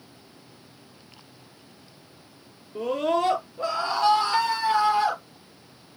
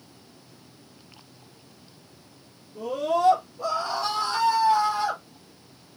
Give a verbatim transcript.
Oh!